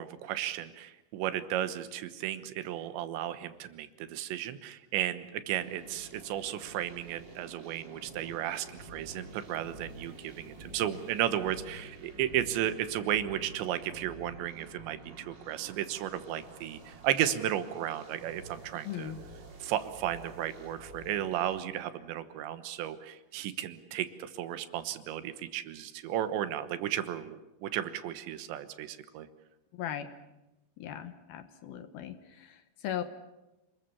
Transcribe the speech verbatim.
of a question. What it does is two things. It'll allow him to make the decision, and again, it's it's also framing it as a way in which that you're asking for his input rather than you giving it to him. So in other words, it, it's a it's a way in which to, like, if you're wondering if it might be too aggressive, it's sort of like the, I guess, middle ground. I, if I'm trying to f- find the right word for it, it allows you to have a middle ground, so he can take the full responsibility if he chooses to, or or not, like whichever whichever choice he decides, basically. Right. Yeah, absolutely. So